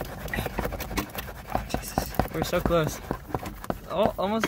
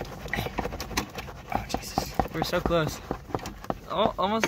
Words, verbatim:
Oh, Jesus. We're so close. Oh, almost.